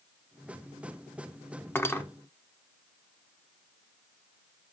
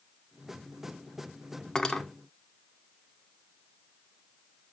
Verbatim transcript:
(no speech)